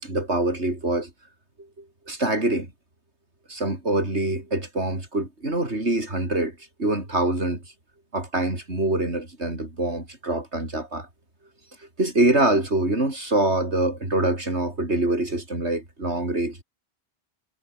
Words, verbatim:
The power leap was staggering. Some early H bombs could, you know, release hundreds, even thousands of times more energy than the bombs dropped on Japan. This era also, you know, saw the introduction of a delivery system like long range